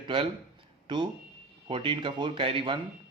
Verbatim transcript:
twelve to fourteen का four carry one